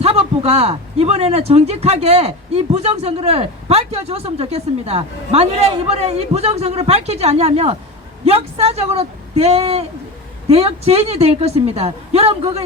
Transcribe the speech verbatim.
사법부가 이번에는 정직하게 이 부정선거를 밝혀줬으면 좋겠습니다. 만일에 이번에 이 부정선거를 밝히지 않냐면 역사적으로 대, 대역죄인이 될 것입니다. 여러분 그거